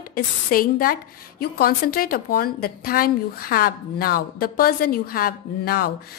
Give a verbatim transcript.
is saying that you concentrate upon the time you have now, the person you have now.